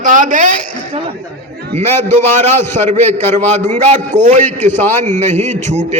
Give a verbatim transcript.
बता दे, मैं दोबारा सर्वे करवा दूंगा, कोई किसान नहीं छूटे।